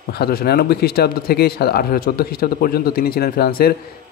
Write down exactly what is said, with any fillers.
সতেরোশো নিরানব্বই খ্রিস্টাব্দ থেকে আঠারোশো চোদ্দো খ্রিস্টাব্দ পর্যন্ত তিনি ছিলেন ফ্রান্সের